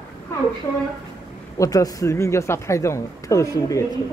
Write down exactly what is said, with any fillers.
候车。我的使命就是要派这种特殊列车。